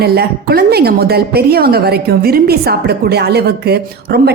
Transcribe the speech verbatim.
இல்ல குழந்தைங்க முதல் பெரியவங்க வரைக்கும் விரும்பி சாப்பிடக்கூடிய அளவுக்கு ரொம்ப